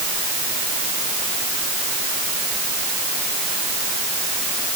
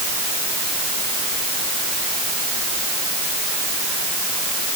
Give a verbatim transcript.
(no speech)